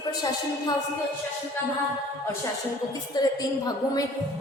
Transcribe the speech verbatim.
पर शासन था, उसके शासन का भाग और शासन को किस तरह तीन भागों में